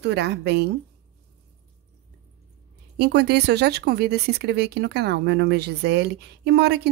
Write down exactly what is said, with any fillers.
Costurar bem. Enquanto isso, eu já te convido a se inscrever aqui no canal. Meu nome é Gisele e moro aqui